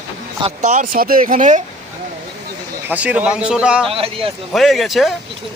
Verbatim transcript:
আর তার সাথে এখানে খাসির মাংসটা হয়ে গেছে।